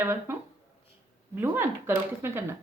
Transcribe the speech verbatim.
Work हूँ blue one करो, किसमें करना?